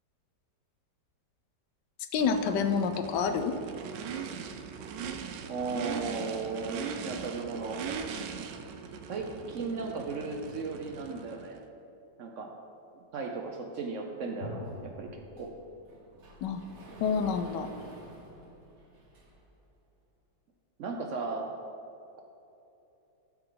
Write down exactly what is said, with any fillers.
好きな食べ物とかある？おー、好きな食べ物。最近なんかフルーツ寄りなんだよね。なんか、タイとかそっちに寄ってんだよな。やっぱり結構。あ、そうなんだ。なんかさ、